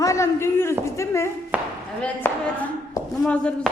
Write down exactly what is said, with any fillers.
Hala mı diyoruz biz değil mi? Evet. Evet. Namazlarımızı